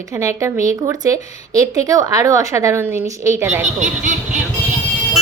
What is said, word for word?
এখানে একটা মেয়ে ঘুরছে, এর থেকেও আরো অসাধারণ জিনিস এইটা দেখো।